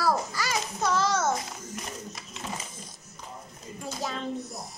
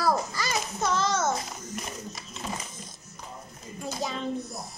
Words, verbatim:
Oh, I saw a young